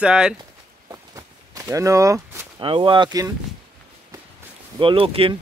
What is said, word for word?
outside, you know, and walking, go looking.